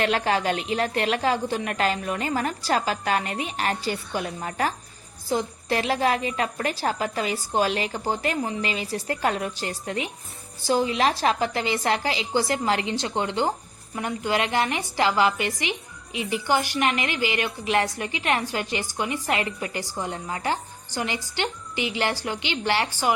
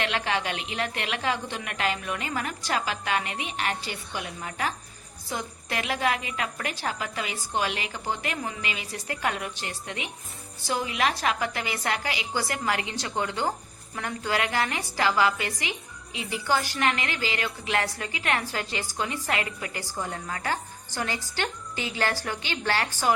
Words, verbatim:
తెల్ల కాగాలి. ఇలా తెల్ల కాగుతున్న టైంలోనే మనం చాపత్తా అనేది యాడ్ చేసుకోవాలన్నమాట. సో తెల్ల కాగేటప్పుడే చాపత్తా వేసుకోవాలి, లేకపోతే ముందే వేసేస్తే కలర్ వచ్చేస్తుంది. సో ఇలా చాపత్తా వేసాక ఎక్కువసేపు మరిగించకూడదు. మనం త్వరగానే స్టవ్ ఆపేసి ఈ డికాషన్ అనేది వేరే ఒక గ్లాస్లోకి ట్రాన్స్ఫర్ చేసుకొని సైడ్కి పెట్టేసుకోవాలన్నమాట. So next tea గ్లాస్లోకి black salt